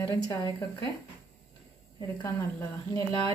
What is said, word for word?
നേരം ചായക്കൊക്കെ എടുക്കാൻ നല്ലതാണ്. ഇനി എല്ലാവരും